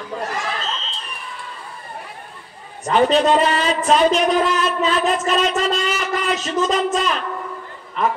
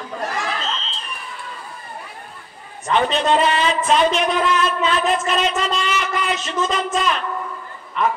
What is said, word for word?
जाऊ दे बरात, जाऊ दे बरात, नादच करायचा ना. आकाश दुदमचा